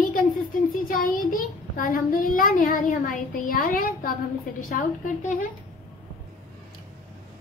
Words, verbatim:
Consistency चाहिए थी, तो अल्हम्दुलिल्लाह निहारी हमारी तैयार है। तो अब हम इसे डिश आउट करते हैं।